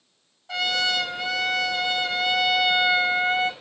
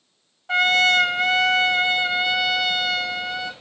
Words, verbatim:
(no speech)